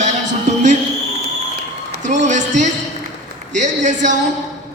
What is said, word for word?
Balance ఉంటుంది. Through Vestige ఏం చేసాము?